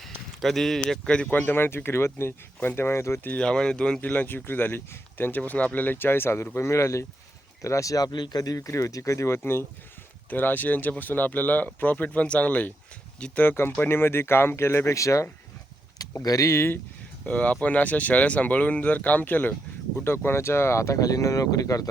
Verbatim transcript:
कधी एक कधी कोणत्या महिन्यात विक्री होत नाही, कोणत्या महिन्यात होती. ह्या महिन्यात दोन पिल्लांची विक्री झाली, त्यांच्यापासून आपल्याला एक चाळीस हजार रुपये मिळाले. तर अशी आपली कधी विक्री होती कधी होत नाही. तर अशी यांच्यापासून आपल्याला प्रॉफिट पण चांगलं आहे. जिथं कंपनीमध्ये काम केल्यापेक्षा घरी आपण अशा शेळ्या सांभाळून जर काम केलं, कुठं कोणाच्या हाताखाली न नोकरी करता